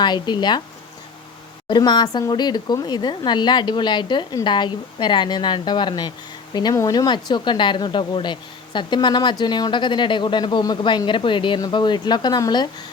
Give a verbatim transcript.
ആയിട്ടില്ല. ഒരു മാസം കൂടി എടുക്കും ഇത് നല്ല അടിപൊളിയായിട്ട് ഉണ്ടാക്കി വരാനെന്നാണ് കേട്ടോ പറഞ്ഞത്. പിന്നെ മോനും മച്ചും ഒക്കെ ഉണ്ടായിരുന്നു കേട്ടോ കൂടെ. സത്യം പറഞ്ഞാൽ മച്ചുവിനെ കൊണ്ടൊക്കെ ഇതിൻ്റെ ഇടയിൽ കൂടെ തന്നെ പോകുമ്പോൾ ഭയങ്കര പേടിയായിരുന്നു. അപ്പോൾ വീട്ടിലൊക്കെ നമ്മൾ